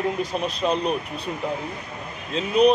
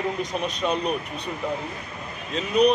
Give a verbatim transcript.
రెండు సంవత్సరాల్లో చూసుంటారు. ఎన్నో